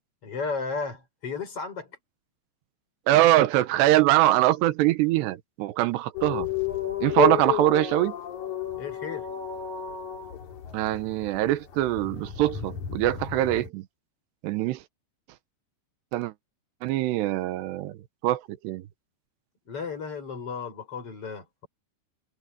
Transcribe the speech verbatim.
ياه، هي لسه عندك؟ اه تتخيل معانا، انا اصلا اتفاجئت بيها وكان بخطها. ينفع اقول لك على خبر وحش قوي؟ ايه خير؟ يعني عرفت بالصدفه، ودي اكتر حاجه ضايقتني، ان ميس ساماني آه، توفت يعني. لا اله الا الله، البقاء لله.